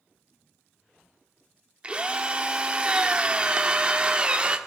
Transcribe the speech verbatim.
(no speech)